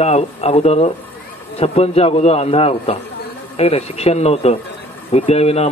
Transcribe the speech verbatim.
अगोदर छप्पनच्या अगोदर अंधार होता, शिक्षण नव्हतं, विद्याविना